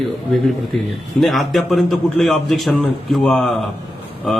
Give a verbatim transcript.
वेगळी प्रतिक्रिया नाही. अद्यापर्यंत कुठलंही ऑब्जेक्शन किंवा